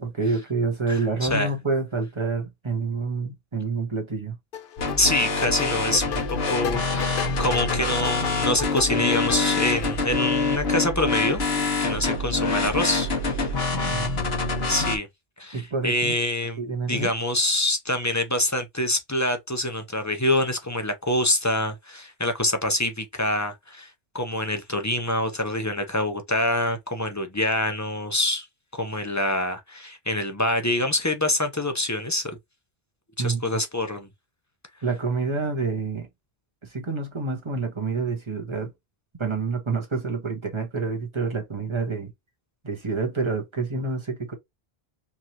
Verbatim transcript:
Ok, ok, o sea, el O arroz sea, no puede faltar en ningún, en ningún platillo. sí, casi no, es un poco como que no, no se cocine, digamos, en, en una casa promedio, que no se consuma el arroz. Sí. Y por ejemplo, Eh, sí, dime, dime. digamos, también hay bastantes platos en otras regiones, como en la costa, en la costa pacífica, como en el Tolima, otra región de acá de Bogotá, como en los llanos, como en la, en el valle. Digamos que hay bastantes opciones, muchas Mm, cosas por... La comida de... Sí conozco más como la comida de ciudad. Bueno, no la conozco solo por internet, pero he visto la comida de, de ciudad, pero casi no sé qué...